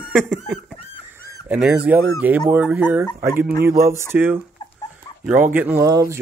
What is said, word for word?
And there's the other Gable over here. I giving you loves too. You're all getting loves.